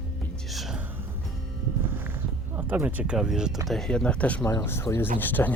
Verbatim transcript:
Widzisz. No to mnie ciekawi, że tutaj jednak też mają swoje zniszczenie.